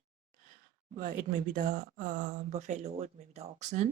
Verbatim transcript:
Uh, it may be the uh, buffalo, it may be the oxen.